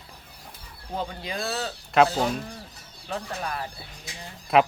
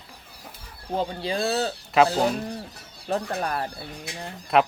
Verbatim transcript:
วัวมันเยอะครับผมล้นตลาดอะไรนี้นะครับ